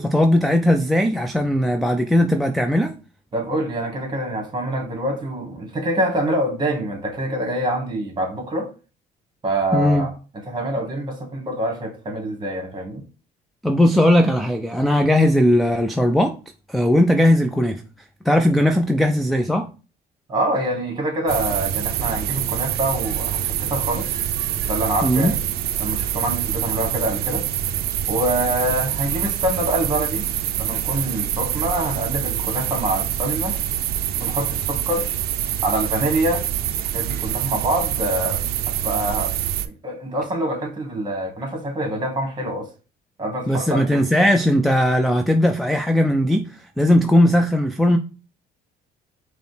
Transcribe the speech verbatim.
الخطوات بتاعتها ازاي عشان بعد كده تبقى تعملها؟ طب قول لي، انا كده كده يعني هسمع منك دلوقتي، وانت كده كده هتعملها قدامي، ما انت كده كده جاي عندي بعد بكره، امم فانت هتعملها قدامي، بس اكون برضو عارف هي بتتعمل ازاي يعني، فاهمني؟ طب بص اقول لك على حاجه، انا هجهز ال- الشربات، آه، وانت جهز الكنافه. انت عارف الكنافه بتتجهز ازاي صح؟ اه يعني كده كده، يعني احنا هنجيب الكنافه وهنفتتها خالص، ده اللي انا عارفه امم يعني، لما شفتهم عندي في البيت عملوها كده قبل كده. وهنجيب السمنه بقى البلدي، لما تكون سخنه هنقلب الكنافه مع السمنه، ونحط السكر على الفانيليا، الحاجات دي كلها مع بعض. آه، هتبقى، انت اصلا لو اكلت الكنافه ساعتها هيبقى ليها طعم حلو اصلا، قبل ما بس تحط على ما الكل. تنساش انت، لو هتبدا في اي حاجه من دي لازم تكون مسخن الفرن.